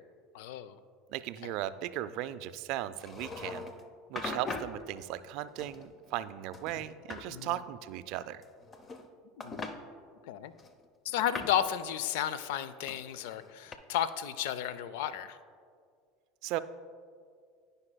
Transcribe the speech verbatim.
Oh. They can hear a bigger range of sounds than we can, which helps them with things like hunting, finding their way, and just talking to each other. Okay. So how do dolphins use sound to find things or talk to each other underwater? So,